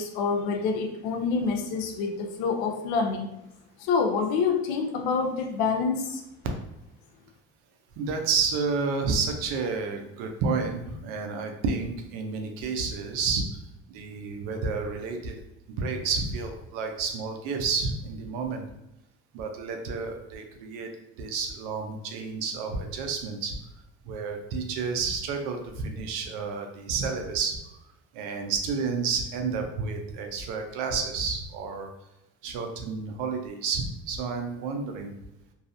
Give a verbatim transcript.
or whether it only messes with the flow of learning. So, what do you think about that balance? That's uh, such a good point, and I think in many cases the weather related breaks feel like small gifts in the moment, but later they create these long chains of adjustments where teachers struggle to finish uh, the syllabus and students end up with extra classes or shortened holidays. So I'm wondering